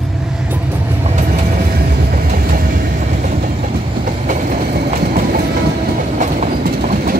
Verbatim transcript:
(no speech)